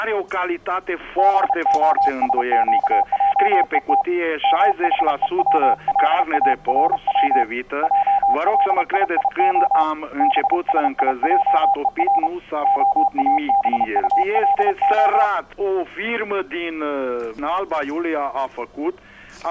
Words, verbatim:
Are o calitate foarte, foarte îndoielnică. Scrie pe cutie șaizeci la sută carne de porc și de vită. Vă rog să mă credeți, când am început să încălzesc, s-a topit, nu s-a făcut nimic din el. Este sărat. O firmă din uh, Alba Iulia a făcut